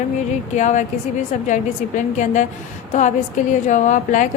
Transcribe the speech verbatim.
ये किया हुआ है किसी भी सब्जेक्ट डिसिप्लिन के अंदर, तो आप इसके लिए जो है अप्लाई